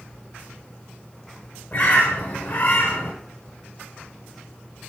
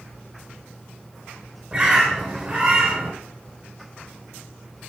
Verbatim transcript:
(no speech)